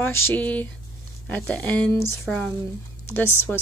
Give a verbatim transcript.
washi at the ends from, this was